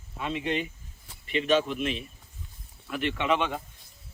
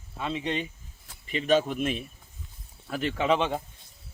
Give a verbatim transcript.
आम्ही काही फेक दाखवत नाही. आता काढा बघा.